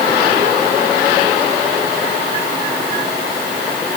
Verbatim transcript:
(no speech)